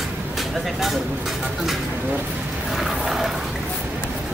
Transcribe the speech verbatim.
Kita sekat.